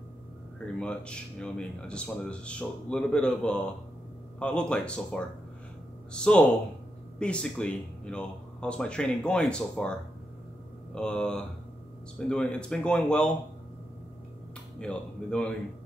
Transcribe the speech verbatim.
pretty much, you know what I mean? I just wanted to show a little bit of uh, how it looked like so far. So basically, you know, how's my training going so far? Uh, it's been doing, it's been going well. You know, been doing